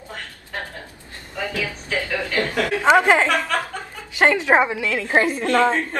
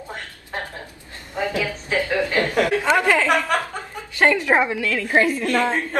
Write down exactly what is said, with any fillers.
What gets to it? Okay. Shane's driving Nanny crazy tonight.